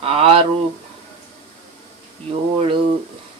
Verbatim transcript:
ಆರು ಏಳು